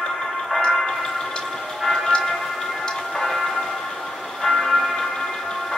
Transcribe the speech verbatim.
(no speech)